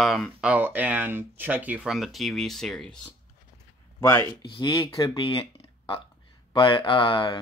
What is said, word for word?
Um, oh, and Chucky from the T V series. But he could be, uh, but, uh...